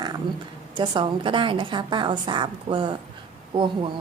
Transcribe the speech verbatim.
ามจะสองก็ได้นะคะป้าเอาสามกลัวกลัวห่วง